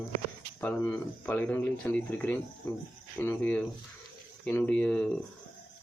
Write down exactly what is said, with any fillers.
பல பல இடங்களில் சந்தித்திருக்கிறேன். என்னுடைய என்னுடைய